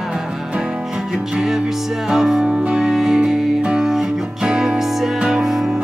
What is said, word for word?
You give yourself away.